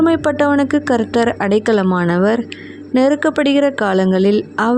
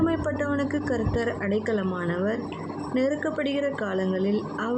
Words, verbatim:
ஒருமைப்பட்டவனுக்கு கர்த்தர் அடைக்கலமானவர். நெருக்கப்படுகிற காலங்களில் அவர்